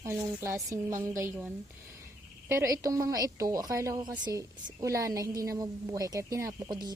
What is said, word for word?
anong klaseng mangga yun. Pero itong mga ito, akala ko kasi wala na, hindi na mabubuhay, kaya tinapo ko dito.